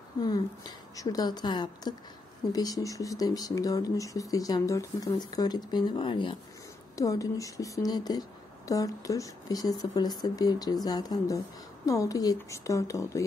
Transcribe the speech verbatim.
Hmm. Şurada hata yaptık. beşin üçlüsü demişim. dördün üçlüsü diyeceğim. dört matematik öğretmeni var ya. dördün üçlüsü nedir? dörttür. beşin sıfırlısı birdir zaten dört. Ne oldu? yetmiş dört oldu.